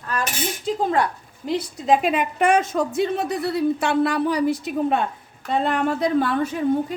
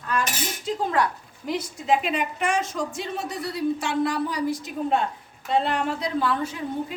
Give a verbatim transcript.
আর মিষ্টি কুমড়া, মিষ্টি দেখেন, একটা সবজির মধ্যে যদি তার নাম হয় মিষ্টি কুমড়া, তাহলে আমাদের মানুষের মুখে